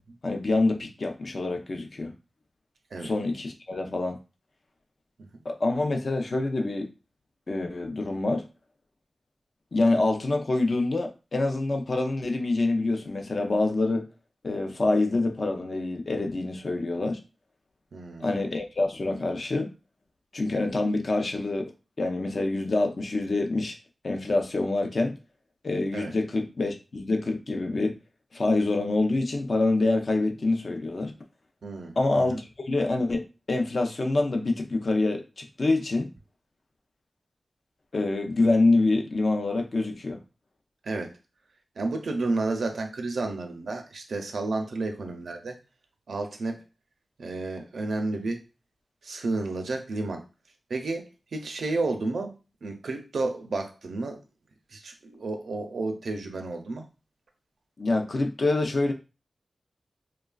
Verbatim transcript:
Hani bir anda pik yapmış olarak gözüküyor. Evet. Son iki senede falan. Hı hı. Ama mesela şöyle de bir e, durum var. Yani altına koyduğunda en azından paranın erimeyeceğini biliyorsun. Mesela bazıları e, faizde de paranın eri- erediğini söylüyorlar. Hani Hmm. enflasyona karşı. Çünkü hani tam bir karşılığı, yani mesela yüzde altmış, yüzde yetmiş enflasyon varken e, Evet. yüzde kırk beş, yüzde kırk gibi bir faiz oranı olduğu için paranın değer kaybettiğini söylüyorlar. Hmm. Ama Hı hı. altın böyle hani enflasyondan da bir tık yukarıya çıktığı için e, güvenli bir liman olarak gözüküyor. Evet. Yani bu tür durumlarda zaten kriz anlarında işte sallantılı ekonomilerde altın hep e, önemli bir sığınılacak liman. Peki hiç şeyi oldu mu? Kripto baktın mı? Hiç o, o, o tecrüben oldu mu? Ya kriptoya da şöyle